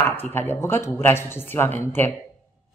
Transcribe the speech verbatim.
pratica di avvocatura e successivamente